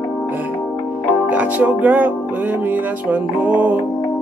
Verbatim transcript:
Got your girl with me, that's my norm.